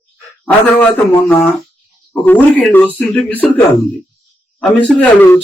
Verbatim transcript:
ఆ తర్వాత మొన్న ఒక ఊరికి వెళ్ళి వస్తుంటే మిస్డ్ కాల్ ఉంది. ఆ మిస్డ్ కాల్